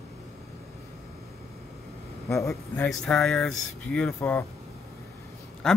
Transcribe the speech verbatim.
Well, look, nice tires, beautiful.